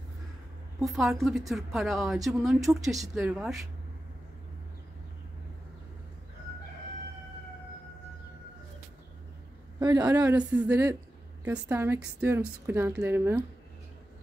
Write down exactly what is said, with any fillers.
Bu farklı bir tür para ağacı. Bunların çok çeşitleri var. Böyle ara ara sizlere göstermek istiyorum sukulentlerimi.